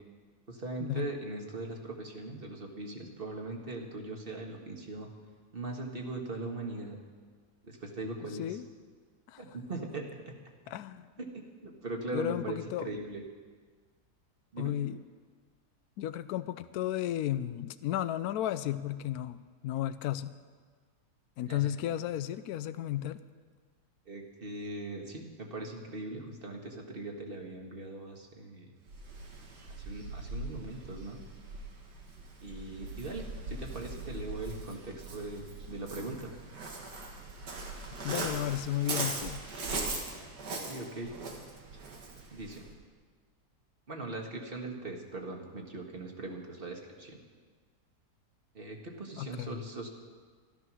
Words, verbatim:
Justamente en esto de las profesiones, de los oficios, probablemente el tuyo sea el oficio más antiguo de toda la humanidad. Después te digo cuál es. Sí, Pero yo claro, me creo un parece poquito, increíble. Dime. uy, yo creo que un poquito de... No, no, no lo voy a decir porque no, no va al caso. Entonces, ¿qué vas a decir? ¿Qué vas a comentar? Eh, que sí, me parece increíble. Justamente esa trivia te la había enviado hace, hace, un- hace unos momentos, ¿no? Y, y dale, si te parece, te leo el contexto de, de la pregunta. Dale, me parece muy bien. Ok, ok. Dice, bueno, la descripción del test, perdón, me equivoqué, no es pregunta, es la descripción. Eh, ¿qué posición Ok. sol- sos-